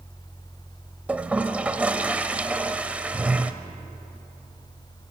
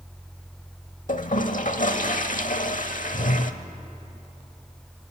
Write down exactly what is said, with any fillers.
(no speech)